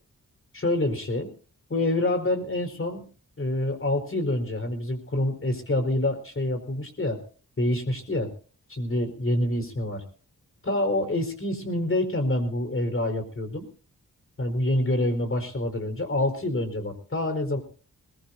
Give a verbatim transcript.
Şöyle bir şey. Bu evrağı ben en son e, altı yıl önce hani bizim kurum eski adıyla şey yapılmıştı ya, değişmişti ya. Şimdi yeni bir ismi var. Ta o eski ismindeyken ben bu evrağı yapıyordum. Hani bu yeni görevime başlamadan önce altı yıl önce bak. Ta ne zaman?